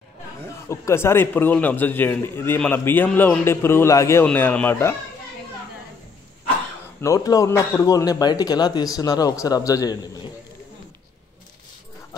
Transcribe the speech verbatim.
ఒక్కసారి ఈ పురుగులను అబ్జర్వ్ చేయండి. ఇది మన బియ్యంలో ఉండే పురుగులాగే ఉన్నాయన్నమాట. నోట్లో ఉన్న పురుగుల్ని బయటికి ఎలా తీస్తున్నారో ఒకసారి అబ్జర్వ్ చేయండి.